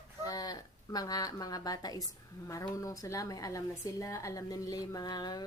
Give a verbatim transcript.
uh, mga mga bata is marunong sila, may alam na sila, alam na nila yung mga